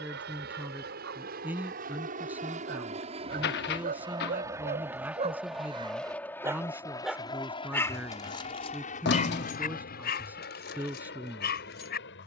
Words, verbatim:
prepared to encounter any unforeseen hour. In the pale sunlight or in the blackness of midnight, onslaughts of those barbarians will appear in the forest opposite, still swarming.